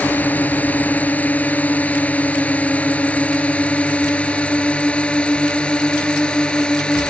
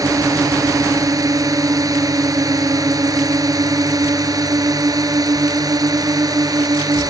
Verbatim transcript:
(no speech)